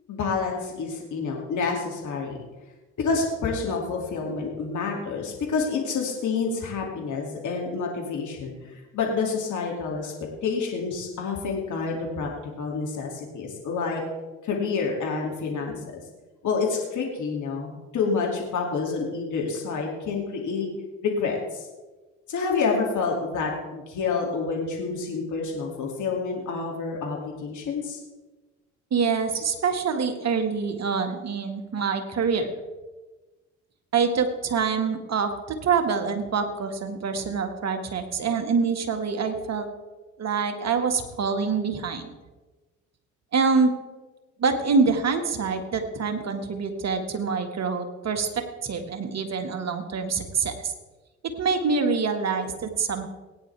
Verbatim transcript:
Balance is, you know, necessary because personal fulfillment matters because it sustains happiness and motivation, but the societal expectations often guide the practical necessities like career and finances. Well, it's tricky, you know, too much focus on either side can create regrets. So have you ever felt that guilt when choosing personal fulfillment over obligations? Yes, especially early on in my career. I took time off to travel and focus on personal projects, and initially I felt like I was falling behind. And but in the hindsight, that time contributed to my growth, perspective, and even a long-term success. It made me realize that some